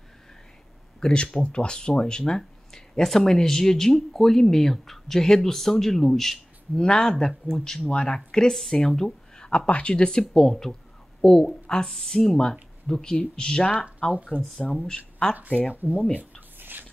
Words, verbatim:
grandes pontuações, né? Essa é uma energia de encolhimento, de redução de luz. Nada continuará crescendo a partir desse ponto, ou acima do que já alcançamos até o momento.